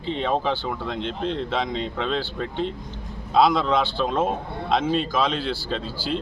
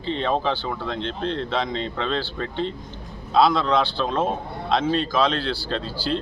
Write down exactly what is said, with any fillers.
అవకాశం ఉంటుందని చెప్పి దాన్ని ప్రవేశపెట్టి ఆంధ్ర రాష్ట్రంలో అన్ని కాలేజెస్కి అది ఇచ్చి